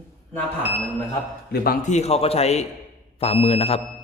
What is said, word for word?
หน้าผากนะครับหรือบางที่เขาก็ใช้ฝ่ามือนะครับ